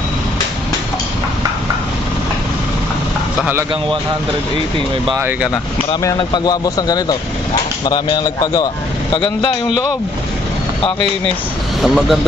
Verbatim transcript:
Sa halagang one hundred eighty, may bahay ka na. Marami nang nagpagawa, boss, ng ganito. Marami nang nagpagawa. Kaganda yung loob. Kakinis. Ang maganda